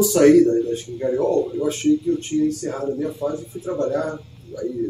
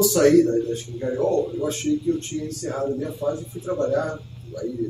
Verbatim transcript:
Eu saí da, da Skin Gariol, eu achei que eu tinha encerrado a minha fase e fui trabalhar aí